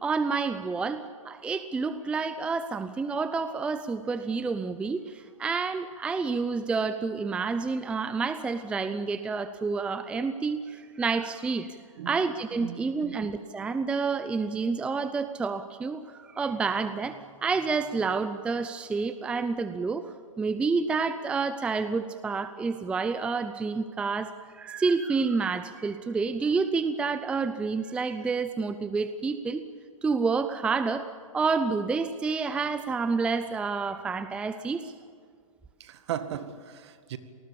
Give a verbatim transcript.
on my wall. It looked like uh, something out of a superhero movie, and I used uh, to imagine uh, myself driving it uh, through uh, empty night streets. I didn't even understand the engines or the Tokyo uh, back then. I just loved the shape and the glow. Maybe that uh, childhood spark is why uh, dream cars still feel magical today. Do you think that uh, dreams like this motivate people to work harder, or do they stay as harmless uh, fantasies? You